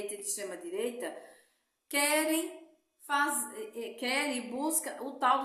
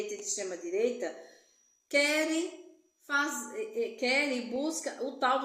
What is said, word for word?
de extrema-direita querem, faz, querem busca o tal